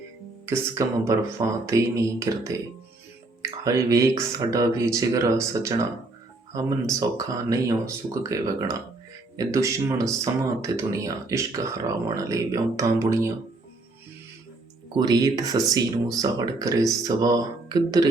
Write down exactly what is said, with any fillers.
ਕਿਸਕਮ ਬਰਫਾਂ ਤੇਈਵੀਂ ਗਿਰਦੇ। ਹਾਏ ਵੇਖ ਸਾਡਾ ਵੀ ਜਿਗਰਾ ਸੱਜਣਾ, ਅਮਨ ਸੌਖਾ ਨਹੀਂਓ ਸੁੱਕ ਕੇ ਵਗਣਾ। ਇਹ ਦੁਸ਼ਮਣ ਸਮਾਂ ਤੇ ਦੁਨੀਆ, ਇਸ਼ਕ ਹਰਾਵਣ ਲਈ ਵਿਉਂਤਾਂ ਬੁਣੀਆਂ। ਕੁਰੀਤ ਸੱਸੀ ਨੂੰ ਸਾੜ ਕਰੇ ਸਵਾ, ਕਿੱਧਰ